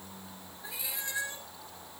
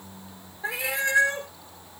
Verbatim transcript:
(no speech)